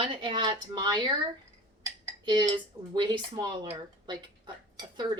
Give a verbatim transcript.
One at Meijer is way smaller, like a, a third